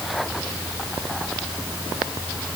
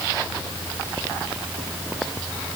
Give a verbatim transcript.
(no speech)